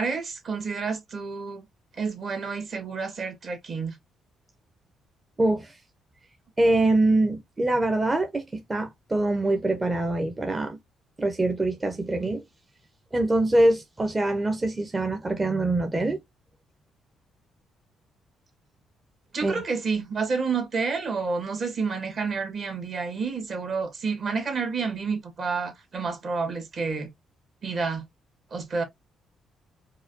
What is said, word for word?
¿Cuáles consideras tú es bueno y seguro hacer trekking? Uf. Em, la verdad es que está todo muy preparado ahí para recibir turistas y trekking. Entonces, o sea, no sé si se van a estar quedando en un hotel. Yo creo Eh, que sí, va a ser un hotel o no sé si manejan Airbnb ahí, y seguro, si manejan Airbnb, mi papá lo más probable es que pida hospedaje.